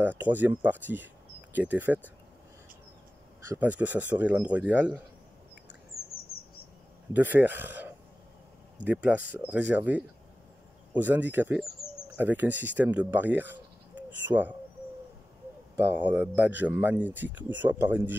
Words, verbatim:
La troisième partie qui a été faite, je pense que ça serait l'endroit idéal de faire des places réservées aux handicapés avec un système de barrière, soit par badge magnétique ou soit par une